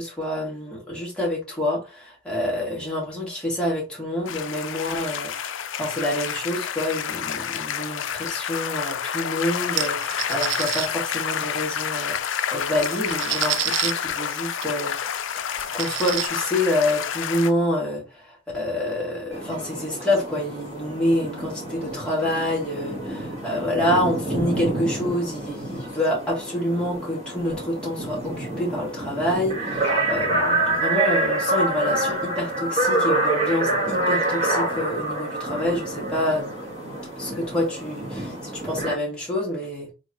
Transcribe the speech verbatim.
soit, hem, juste avec toi. Heu, j'ai l'impression qu'il fait ça avec tout le monde, même moi, heu, enfin c'est la même chose quoi. Il il met une pression à tout le monde, heu, alors qu'il y a pas forcément de raison, heu heu, valide. J'ai l'impression qu'il veut juste, heu, qu'on soit, tu sais, heu, plus ou moins, heu heu, enfin ses esclaves quoi. Il nous met une quantité de travail, heu heu, voilà, on finit quelque chose, il il veut absolument que tout notre temps soit occupé par le travail. Heu, vraiment on sent une relation hyper toxique et une ambiance hyper toxique, heu, au niveau du travail. Je sais pas ce que toi tu si tu penses la même chose, mais